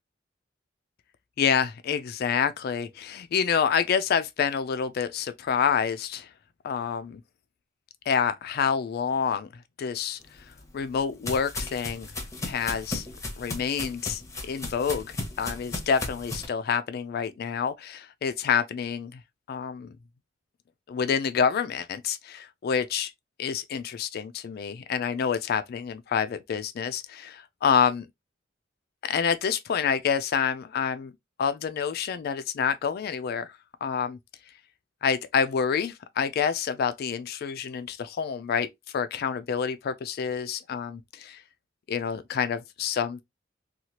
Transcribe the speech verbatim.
Yeah, exactly. You know, I guess I've been a little bit surprised, um, at how long this remote work thing has remained in vogue. Um, it's definitely still happening right now. It's happening, um, within the government, which is interesting to me, and I know it's happening in private business. Um, and at this point, I guess I'm I'm of the notion that it's not going anywhere. Um, I I worry, I guess, about the intrusion into the home, right? For accountability purposes, um, you know, kind of some